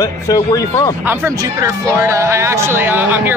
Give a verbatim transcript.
So where are you from? I'm from Jupiter, Florida. I actually, uh, I'm here